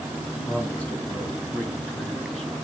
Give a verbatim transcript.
Well,